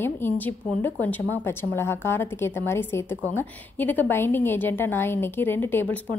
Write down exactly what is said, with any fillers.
இஞ்சி பூண்டு கொஞ்சமாக பச்சை மிளகாய் காரத்துக்கு ஏற்ற மாதிரி சேர்த்துக்கோங்க. இதுக்கு பைண்டிங் ஏஜென்ட்டாக நான் இன்றைக்கி ரெண்டு டேபிள் ஸ்பூன்